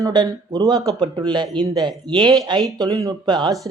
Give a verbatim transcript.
உருவாக்கப்பட்டுள்ள இந்த ஏஐ தொழில்நுட்ப ஆசிரியர்